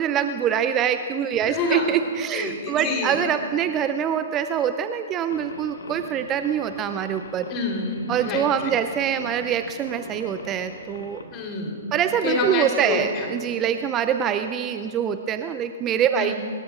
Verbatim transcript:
लग बुरा ही रहा है, क्यों लिया इसने? बट अगर जी। अपने घर में हो तो ऐसा होता है ना कि हम बिल्कुल कोई फ़िल्टर नहीं होता हमारे ऊपर और हुँ, जो राइट, हम राइट। जैसे हैं हमारा रिएक्शन वैसा ही होता है तो हुँ, और ऐसा फिर हम बिल्कुल होता वैसे ही होते हैं। है। जी, लाइक हमारे भाई भी जो होते हैं ना लाइक मेरे भाई हुँ।